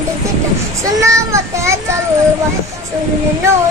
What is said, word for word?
Salamat at sa